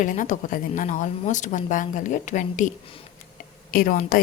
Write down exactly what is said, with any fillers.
ತಗೋತಾ ಇದ್ದೀನಿ ನಾನು. ಆಲ್ಮೋಸ್ಟ್ ಒಂದು ಬ್ಯಾಂಗಲ್ಗೆ ಟ್ವೆಂಟಿ ಇರೋ ಅಂಥ